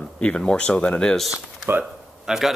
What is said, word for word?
even more so than it is. But I've got